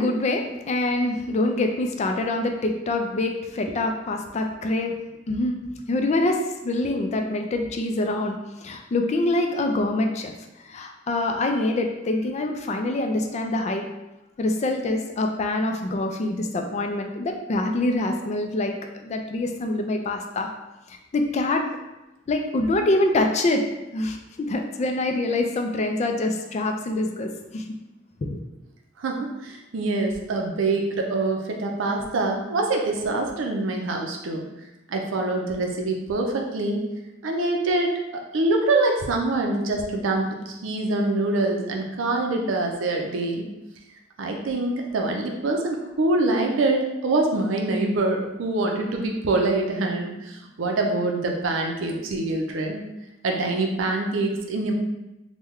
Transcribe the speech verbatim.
good way. And don't get me started on the TikTok baked feta pasta crave. Mm-hmm. Everyone is swirling that melted cheese around, looking like a gourmet chef. Uh, I made it thinking I would finally understand the hype. Result is a pan of gauzy disappointment that barely rasmelled like that reassembled my pasta. The cat like would not even touch it. That's when I realized some trends are just traps in disguise. Yes, a baked uh, feta pasta was a disaster in my house too. I followed the recipe perfectly and ate it uh, looked like someone just dumped cheese on noodles and called it as a day. I think the only person who liked it was my neighbor who wanted to be polite. And what about the pancake cereal trend? A tiny pancakes in a